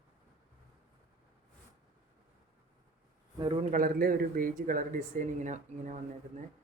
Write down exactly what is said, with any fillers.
Maroon കളറിൽ ഒരു beige colour design ഇങ്ങനെ ഇങ്ങനെ വന്നേക്കുന്നത്.